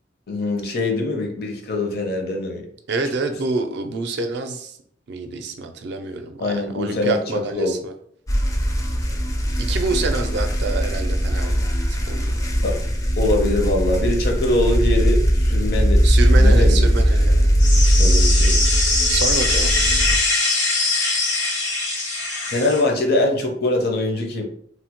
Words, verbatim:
Hmm, şey değil mi? Bir, bir iki kadın Fener'den öyle Evet evet, çıkmıştı. bu Buse Naz mıydı ismi, hatırlamıyorum. Yani Aynen, Buse olimpiyat madalyası var. Nalçakuloğlu. İki Buse Naz'dı hatta herhalde Fenerbahçe futbolcu. Ha, olabilir vallahi. Biri Çakıroğlu, diğeri Sürmeni. Sürmeneli, Sürmeni mi? Sürmeneli, evet. Öyle bir şey. Sor bakalım. Fenerbahçe'de en çok gol atan oyuncu kim?